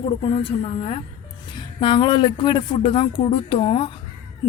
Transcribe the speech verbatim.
கொடுக்கணும்னு சொன்னாங்க. நாங்களும் லிக்விட் ஃபுட்டு தான் கொடுத்தோம்.